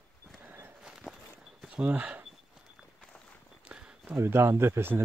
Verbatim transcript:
Sonra tabii dağın tepesinde